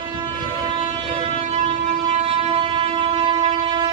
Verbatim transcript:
(no speech)